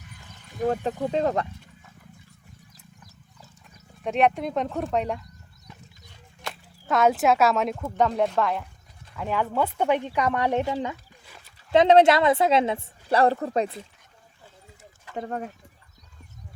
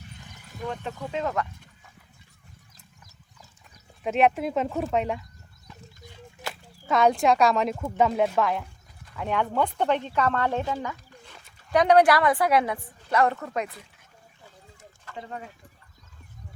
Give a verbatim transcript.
गवत तर खूप आहे बाबा. तर यात तुम्ही पण खुरपायला. कालच्या कामाने खूप दमल्यात बाया आणि आज मस्तपैकी काम आलंय त्यांना त्यांना म्हणजे आम्हाला सगळ्यांनाच फ्लावर खुरपायचे. तर बघा